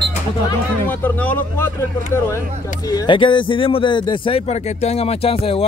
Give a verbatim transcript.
Hemos tornado los cuatro el portero, ¿eh? Que así, ¿eh? Es que decidimos de, de seis para que tenga más chance de jugar.